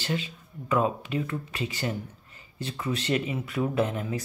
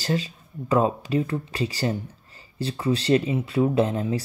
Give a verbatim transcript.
Pressure drop due to friction is crucial in fluid dynamics